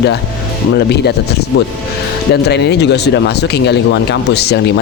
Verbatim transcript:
sudah melebihi data tersebut. Dan tren ini juga sudah masuk hingga lingkungan kampus, yang dimana